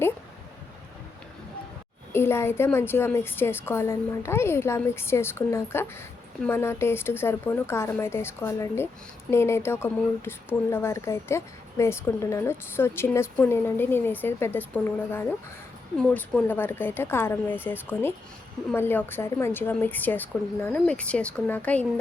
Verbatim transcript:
ఇలా అయితే మంచిగా మిక్స్ చేసుకోవాలన్నమాట. ఇలా మిక్స్ చేసుకున్నాక మన టేస్ట్కి సరిపోను కారం అయితే వేసుకోవాలండి. నేనైతే ఒక మూడు స్పూన్ల వరకు అయితే వేసుకుంటున్నాను. సో చిన్న స్పూన్ ఏనండి నేను వేసేది, పెద్ద స్పూన్ కూడా కాదు. మూడు స్పూన్ల వరకు అయితే కారం వేసేసుకొని మళ్ళీ ఒకసారి మంచిగా మిక్స్ చేసుకుంటున్నాను. మిక్స్ చేసుకున్నాక ఇంద